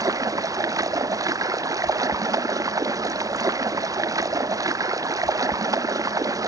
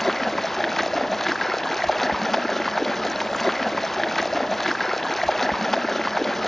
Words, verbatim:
(no speech)